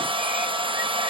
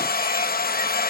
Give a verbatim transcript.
(no speech)